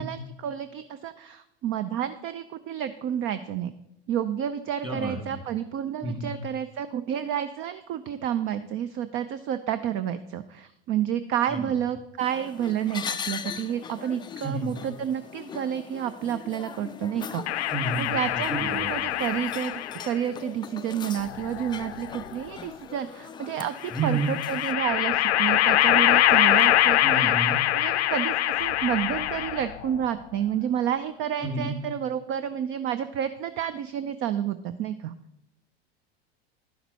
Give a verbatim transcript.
मला शिकवलं, की असं मधांतरी कुठे लटकून राहायचं नाही. योग्य विचार क्या बात करायचा, है! परिपूर्ण हं, हं. विचार करायचा, कुठे जायचं आणि कुठे थांबायचं हे स्वतःचं स्वतः ठरवायचं. म्हणजे काय क्या बात भलं, है! काय भलं नाही आपल्यासाठी हे आपण इतकं हं, मोठं तर नक्कीच झालंय, की आपलं आपल्याला कळतं नाही का? मग त्याच्यानंतर माझे करिअरचे करिअरचे डिसिजन म्हणा किंवा जीवनातले कुठलेही डिसिजन म्हणजे अगदी परफेक्टमध्ये घ्यायला शिकले. त्याच्यामुळे झालं असं, की म्हणजे मी कधीच असे मध्यंतरी लटकून राहत नाही. म्हणजे मला हे हं, करायचं आहे, हं. तर बरोबर म्हणजे माझे प्रयत्न त्या दिशेने चालू होतात, नाही का?